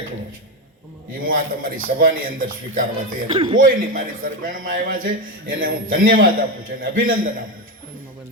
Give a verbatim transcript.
છું એ હું આ તમારી સભાની અંદર સ્વીકારવા તૈયાર કોઈ નહીં. મારી સરકારમાં આવ્યા છે એને હું ધન્યવાદ આપું છું અને અભિનંદન આપું છું.